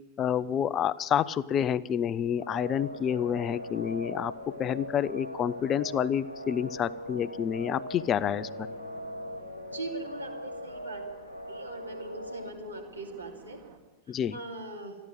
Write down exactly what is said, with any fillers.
अ, वो अ, साफ-सुथरे हैं कि नहीं, आयरन किए हुए हैं कि नहीं, आपको पहनकर एक कॉन्फिडेंस वाली फीलिंग्स आती है कि नहीं, आपकी क्या राय है इस पर? जी, बिल्कुल आपने सही बात की और मैं बिल्कुल सहमत हूँ आपकी इस बात से। जी। अ